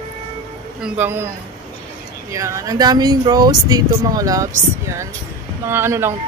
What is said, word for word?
Ang bango. Yan. Ang daming rose dito mga loves. Yan. Mga ano lang